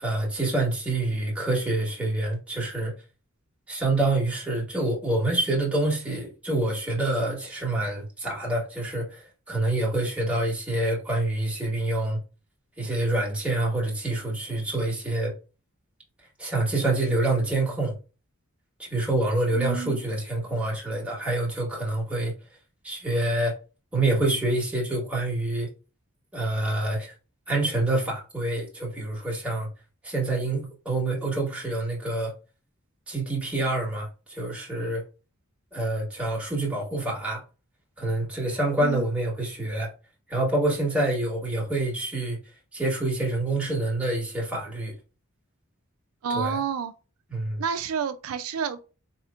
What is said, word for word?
呃，计算机与科学学院，就是相当于是就我我们学的东西，就我学的其实蛮杂的，就是可能也会学到一些关于一些运用一些软件啊或者技术去做一些像计算机流量的监控，就比如说网络流量数据的监控啊之类的，还有就可能会学，我们也会学一些就关于呃安全的法规，就比如说像现在英欧美欧洲不是有那个 G D P R 吗？就是呃叫数据保护法，可能这个相关的我们也会学，然后包括现在有也会去接触一些人工智能的一些法律，对，哦，嗯。那是还是